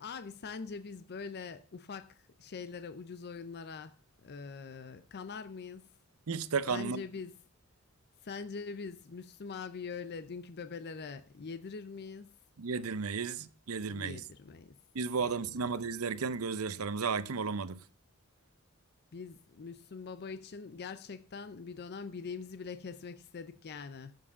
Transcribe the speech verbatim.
Abi sence biz böyle ufak şeylere, ucuz oyunlara e, kanar mıyız? Hiç de kanma. Sence biz, sence biz Müslüm abi öyle dünkü bebelere yedirir miyiz? Yedirmeyiz, yedirmeyiz. Yedirmeyiz. Biz bu adamı sinemada izlerken gözyaşlarımıza hakim olamadık. Biz Müslüm Baba için gerçekten bir dönem bileğimizi bile kesmek istedik yani.